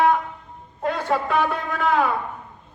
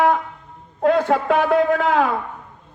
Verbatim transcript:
ਉਹ ਸੱਤਾ ਤੋਂ ਬਿਨਾਂ